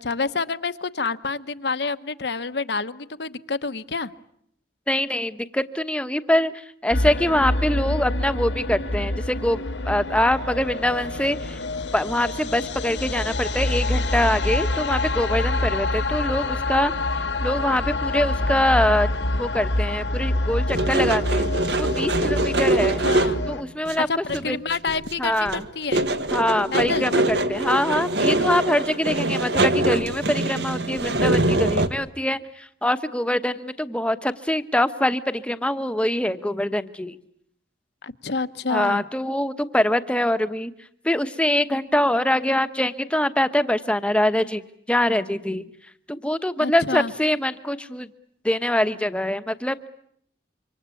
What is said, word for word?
अच्छा, वैसे अगर मैं इसको चार पांच दिन वाले अपने ट्रेवल में डालूंगी तो कोई दिक्कत होगी क्या? नहीं नहीं, दिक्कत तो नहीं होगी, पर ऐसा है कि वहां पे लोग अपना वो भी करते हैं। जैसे गो आ- आप अगर वृंदावन से वहां से बस पकड़ के जाना पड़ता है एक घंटा आगे, तो वहां पे गोवर्धन पर्वत है, तो लोग उसका लोग वहां पे पूरे उसका अ, वो करते हैं, पूरे गोल चक्कर लगाते हैं। वो बीस किलोमीटर है, तो उसमें मतलब अच्छा, आपको परिक्रमा टाइप की सुबह, करनी हाँ पड़ती है? हाँ पैदल? परिक्रमा करते हैं, हाँ हाँ, ये तो आप हर जगह देखेंगे। मथुरा की गलियों में परिक्रमा होती है, वृंदावन की गलियों में होती है, और फिर गोवर्धन में तो बहुत सबसे टफ वाली परिक्रमा वो वही है, गोवर्धन की। अच्छा अच्छा। हाँ, तो वो तो पर्वत है। और भी फिर उससे एक घंटा और आगे आप जाएंगे तो वहाँ पे आता है बरसाना, राधा जी जहाँ रहती थी। तो वो तो मतलब अच्छा सबसे मन को छू देने वाली जगह है, मतलब